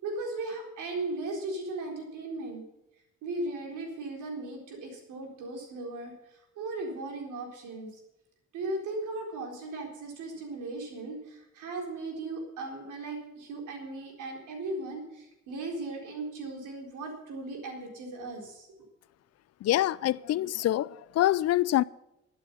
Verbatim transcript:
Because we have endless digital entertainment, we rarely feel the need to explore those slower, more rewarding options. Do you think our constant access to stimulation has made you, um, well, like you and me and everyone, lazier in choosing what truly enriches us? Yeah, I think so. Cause when some